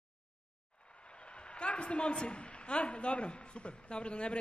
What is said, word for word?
Kako ste, momci? A, dobro? Super. Dobro, da ne bre.